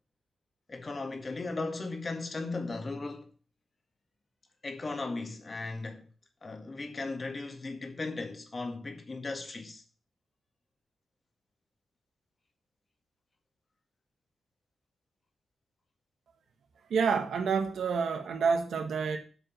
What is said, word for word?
economically, and also we can strengthen the rural economies, and uh, we can reduce the dependence on big industries. Yeah, and after and as of that